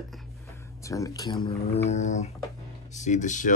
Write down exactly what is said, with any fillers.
Turn the camera around. See the show.